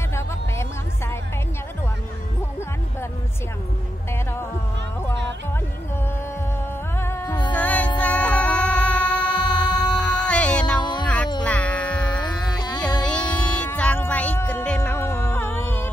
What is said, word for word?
เราก็แปะเมืองสายเป็นยาดวงหัวเงินเบินเสียงแต่ดอหัวก้อนยิงเงยน้องหักหลาเย้ยจางไว้กันเด้น้อง